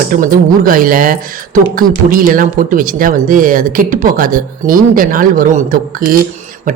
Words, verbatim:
மற்றும் வந்து ஊறுகாயில் தொக்கு பொடியிலலாம் போட்டு வச்சுட்டா வந்து அது கெட்டு போகாது, நீண்ட நாள் வரும் தொக்கு